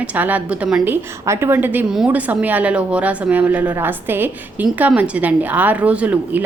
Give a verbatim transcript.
చాలా అద్భుతం అండి. అటువంటిది మూడు సమయాలలో హోరా సమయాలలో రాస్తే ఇంకా మంచిదండి. ఆరు రోజులు ఇలా